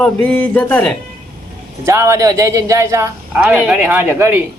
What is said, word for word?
બી જતા રે જાવા દો જય જઈને જાય છે આવે ઘડી હાજે ઘડી